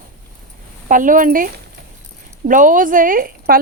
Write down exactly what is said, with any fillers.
పళ్ళు అండి, బ్లౌజ్ పళ్ళు